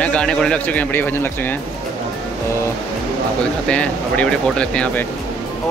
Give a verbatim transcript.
गाने गुने लग चुके हैं, बढ़िया भजन लग चुके हैं, तो आपको दिखाते हैं, बड़ी बड़ी फ़ोटो लेते हैं यहाँ पे।